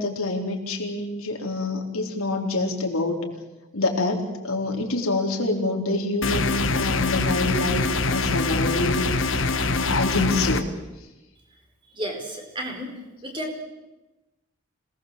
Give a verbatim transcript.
the climate change uh, is not just about the earth, uh, it is also about the humans and the wildlife uh, surviving. I think so. Yes, and we can